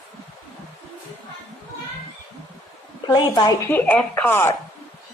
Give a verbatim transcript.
Play by T S Card.